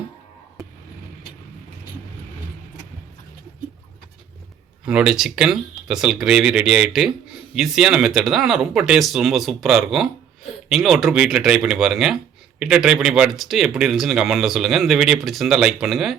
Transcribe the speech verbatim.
நம்மளுடைய chicken special gravy ready ஆகிட்டு, ஈஸியான மெத்தட் தான், ஆனால் ரொம்ப டேஸ்ட் ரொம்ப சூப்பராக இருக்கும். நீங்களும் ஒற்று வீட்டில் ட்ரை பண்ணி பாருங்கள். வீட்டில் ட்ரை பண்ணி பார்த்துட்டு எப்படி இருந்துச்சுன்னு கமெண்ட்டில் சொல்லுங்கள். இந்த வீடியோ பிடிச்சிருந்தால் லைக் பண்ணுங்கள்.